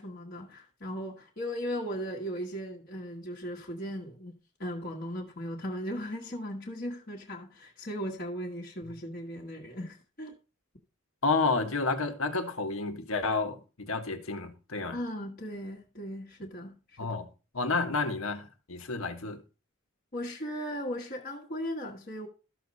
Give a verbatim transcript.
什么的。然后因为因为我的有一些嗯，就是福建嗯广东的朋友，他们就很喜欢出去喝茶，所以我才问你是不是那边的人。哦，就那个那个口音比较比较接近，对吗？啊，对对，是的，是的。哦哦，那那你呢？你是来自我是我是安徽的，所以